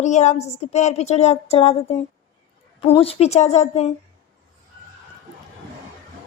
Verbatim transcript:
ये आराम से इसके पैर पे चढ़ा चढ़ा देते हैं, पूँछ पे चढ़ जाते हैं।